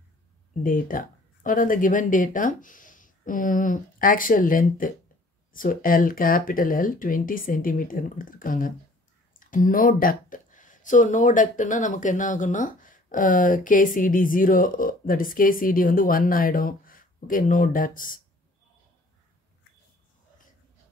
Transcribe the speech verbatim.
data. What are the given data? Um, actual length. So L, capital L, twenty centimeter. No duct. So no duct na namakku enna aguna uh, K C D zero, that is K C D vandu one aidum. Okay, no ducts.